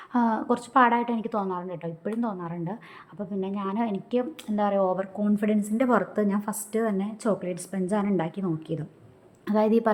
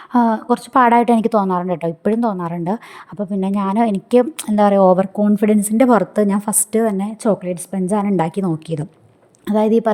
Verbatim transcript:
കുറച്ച് പാടായിട്ട് എനിക്ക് തോന്നാറുണ്ട് കേട്ടോ, ഇപ്പോഴും തോന്നാറുണ്ട്. അപ്പോൾ പിന്നെ ഞാൻ എനിക്ക് എന്താ പറയുക ഓവർ കോൺഫിഡൻസിൻ്റെ പുറത്ത് ഞാൻ ഫസ്റ്റ് തന്നെ ചോക്ലേറ്റ് സ്പഞ്ചാണ് ഉണ്ടാക്കി നോക്കിയത്. അതായത് ഈ